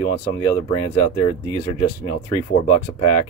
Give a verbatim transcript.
On some of the other brands out there, these are just, you know, three, four bucks a pack.